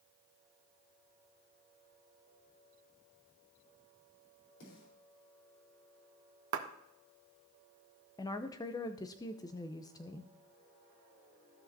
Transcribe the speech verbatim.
An arbitrator of disputes is no use to me.